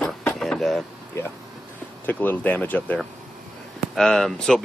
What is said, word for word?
and uh, yeah, took a little damage up there. Um, so